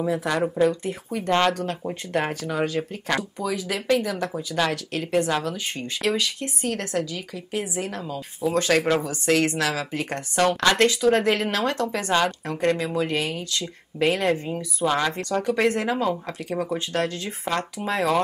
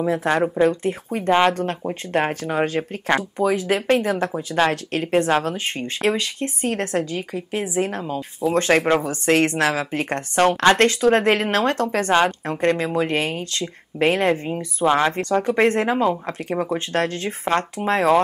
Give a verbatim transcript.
comentaram para eu ter cuidado na quantidade na hora de aplicar, pois dependendo da quantidade, ele pesava nos fios. Eu esqueci dessa dica e pesei na mão. Vou mostrar aí para vocês na aplicação. A textura dele não é tão pesada, é um creme emoliente, bem levinho, suave, só que eu pesei na mão, apliquei uma quantidade de fato maior